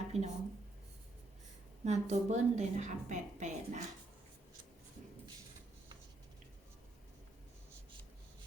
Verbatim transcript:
พี่น้องมาตัวเบิ้ลเลยนะคะแปดแปดนะ